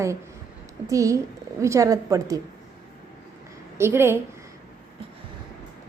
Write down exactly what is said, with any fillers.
आहे ती विचारात पडते. इकडे